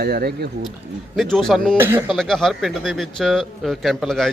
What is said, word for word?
ਜਾ ਰਿਹਾ ਕਿ ਹੋਰ ਨਹੀਂ, ਜੋ ਸਾਨੂੰ ਪਤਾ ਲੱਗਾ ਹਰ ਪਿੰਡ ਦੇ ਵਿੱਚ ਕੈਂਪ ਲਗਾਏ